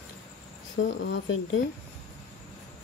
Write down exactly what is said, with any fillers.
So half into